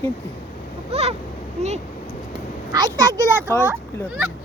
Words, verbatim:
Kimpy. Papa, ni. Ay tagilat mo.